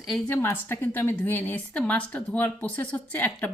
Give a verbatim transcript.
এই যে মাছটা কিন্তু আমি ধুয়ে নিয়েছি, তো মাছটা ধোয়ার প্রসেস হচ্ছে একটা